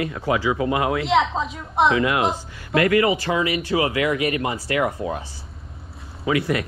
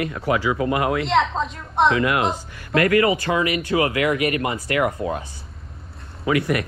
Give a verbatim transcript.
A quadruple Mohoe? Yeah, quadruple. Uh, Who knows? But, but, Maybe it'll turn into a variegated Monstera for us. What do you think?